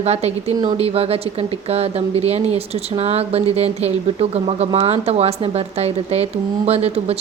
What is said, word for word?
ಅಲ್ವಾ ತೆಗಿತೀನಿ ನೋಡಿ ಇವಾಗ ಚಿಕನ್ ಟಿಕ್ಕಾ ದಮ್ ಬಿರಿಯಾನಿ ಎಷ್ಟು ಚೆನ್ನಾಗಿ ಬಂದಿದೆ ಅಂತ ಹೇಳ್ಬಿಟ್ಟು ಘಮ ಘಮ ಅಂತ ವಾಸನೆ ಬರ್ತಾ ಇರುತ್ತೆ. ತುಂಬ ಅಂದರೆ ತುಂಬ